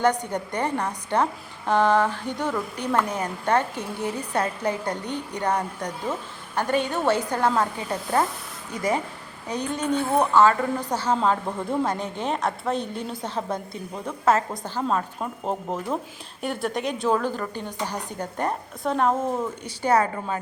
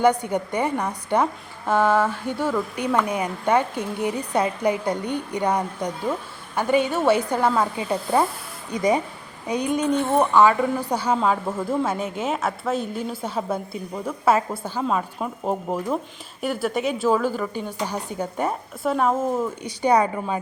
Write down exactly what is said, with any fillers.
ಎಲ್ಲ ಸಿಗುತ್ತೆ ನಾಷ್ಟ. ಇದು ರೊಟ್ಟಿ ಮನೆ ಅಂತ ಕೆಂಗೇರಿ ಸ್ಯಾಟ್ಲೈಟಲ್ಲಿ ಇರೋ ಅಂಥದ್ದು. ಅಂದರೆ ಇದು ಹೊಯ್ಸಳ ಮಾರ್ಕೆಟ್ ಹತ್ರ ಇದೆ. ಇಲ್ಲಿ ನೀವು ಆರ್ಡ್ರನ್ನು ಸಹ ಮಾಡಬಹುದು ಮನೆಗೆ, ಅಥವಾ ಇಲ್ಲಿನೂ ಸಹ ಬಂದು ತಿನ್ಬೋದು, ಪ್ಯಾಕು ಸಹ ಮಾಡಿಸ್ಕೊಂಡು ಹೋಗ್ಬೋದು. ಇದ್ರ ಜೊತೆಗೆ ಜೋಳದ ರೊಟ್ಟಿನೂ ಸಹ ಸಿಗುತ್ತೆ. ಸೊ ನಾವು ಇಷ್ಟೇ ಆರ್ಡ್ರ್ ಮಾಡಿ